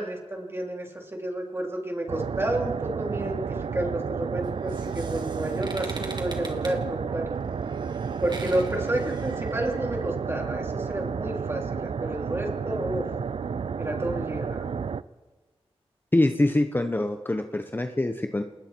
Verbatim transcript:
También en esa serie recuerdo que me costaba un poco a mí identificarlos de repente, así que por mayor razón tuve que anotar, anotar. Porque los personajes principales no me costaba, esos eran muy fáciles, pero el resto uf, era todo un lío. Sí, sí, sí, con, los con los personajes se, con-